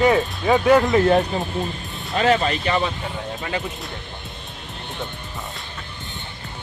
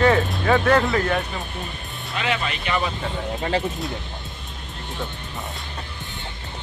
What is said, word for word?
ये देख लिया इसने खून। अरे भाई क्या बात कर रहा है, मैंने कुछ नहीं देखा।